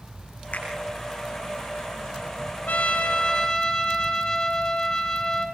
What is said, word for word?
(no speech)